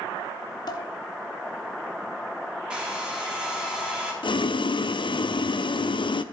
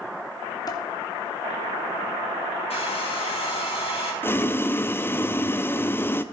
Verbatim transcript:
(no speech)